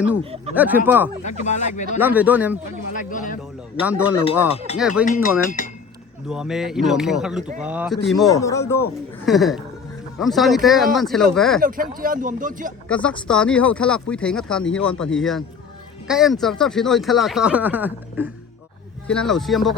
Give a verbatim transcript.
nu eh thipa lam về đón em lam đón lâu à nghe với nuông em nuông em in lông khăn lụt à chứ tí mò làm sao như thế anh bạn sẽ lâu về Kazakhstan đi hậu thalak pui thấy ngắt can đi hiền pan hiền cái em chặt chặt xin ôi thalak khi nào lâu xiêm bốc